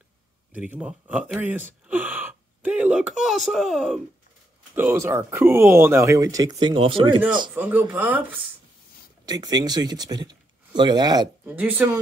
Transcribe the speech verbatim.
Did he come off? Oh, there he is. They look awesome. Those are cool. Now, here, wait, take thing off so we can... No, Funko Pops? Take thing so you can spin it. Look at that. Do some...